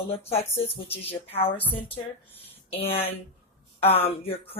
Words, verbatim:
solar plexus, which is your power center, and um, your